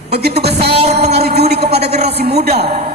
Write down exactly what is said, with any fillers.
Begitu besar pengaruh judi kepada generasi muda.